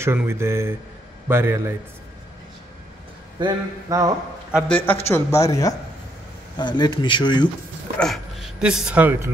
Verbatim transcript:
with the barrier lights. Then now at the actual barrier, uh, let me show you. Uh, this is how it looks.